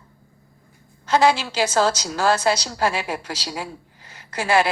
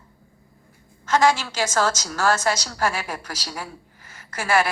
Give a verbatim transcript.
하나님께서 진노하사 심판을 베푸시는 그날에